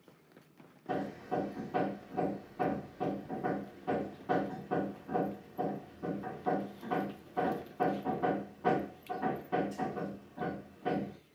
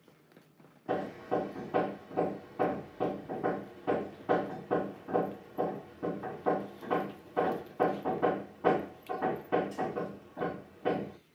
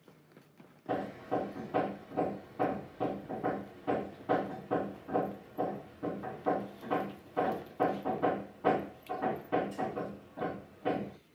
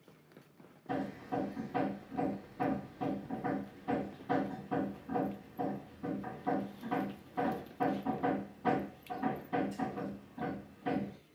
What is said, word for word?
(no speech)